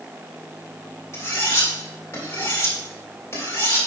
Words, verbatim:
(no speech)